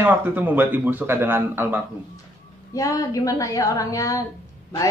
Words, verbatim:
Yang waktu itu membuat ibu suka dengan almarhum? Ya gimana ya, orangnya